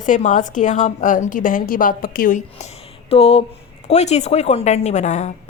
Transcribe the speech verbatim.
से मास के यहाँ उनकी बहन की बात पक्की हुई तो कोई चीज़ कोई कंटेंट नहीं बनाया।